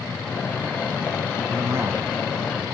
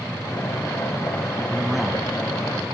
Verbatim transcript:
Turn around.